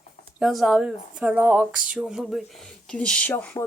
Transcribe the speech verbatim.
Yaz abi, fena aksiyonlu bir giriş yapmadı.